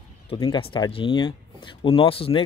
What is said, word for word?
toda encastadinha. Os nossos